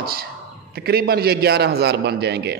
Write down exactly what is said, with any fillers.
तकरीबन ये ग्यारह हज़ार बन जाएंगे।